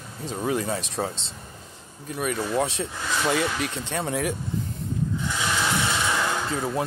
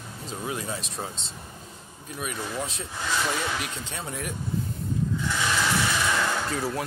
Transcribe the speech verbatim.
These are really nice trucks. I'm getting ready to wash it, clay it, decontaminate it. Give it a one